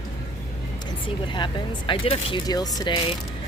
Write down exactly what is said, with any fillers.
and see what happens. I did a few deals today.